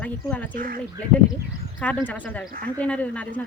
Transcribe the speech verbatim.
అలా ఎక్కువ అలా చేయడం వల్ల ఈ బ్లడ్ అనేది కారడం చాలా చాలా జరుగుతుంది. టంగ్ క్లీనర్ నాకు తెలిసిన